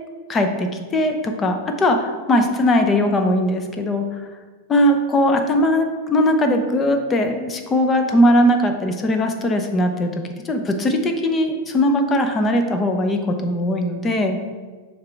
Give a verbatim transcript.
帰ってきてとか、あとは、ま、室内でヨガもいいんですけど、まあ、こう頭の中でぐって思考が止まらなかったり、それがストレスになっている時って、ちょっと物理的にその場から離れた方がいいことも多いので